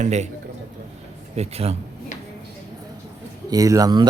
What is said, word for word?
అండి విక్రమ్ వీళ్ళందరూ